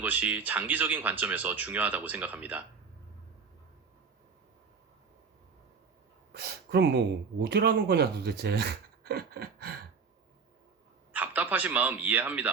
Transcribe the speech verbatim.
것이 장기적인 관점에서 중요하다고 생각합니다. 그럼 뭐 어디라는 거냐 도대체. 답답하신 마음 이해합니다.